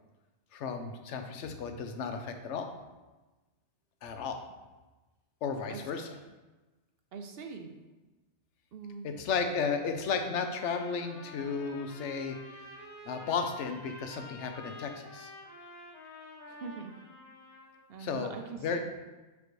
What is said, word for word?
from San Francisco, it does not affect at all. At all. Or vice versa. I see. Mm. It's like uh, it's like not traveling to, say, uh, Boston because something happened in Texas. So very